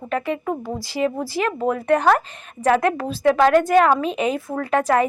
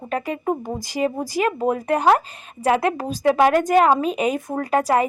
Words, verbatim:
কাকুটাকে একটু বুঝিয়ে বুঝিয়ে বলতে হয়, যাতে বুঝতে পারে যে আমি এই ফুলটা চাই